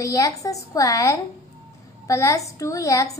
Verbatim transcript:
x square plus two x